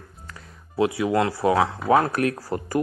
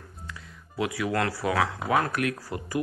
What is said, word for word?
what you want for one click, for two